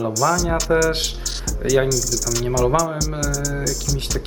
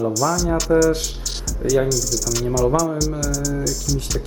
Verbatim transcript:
malowania też. Ja nigdy tam nie malowałem e, jakimiś takimi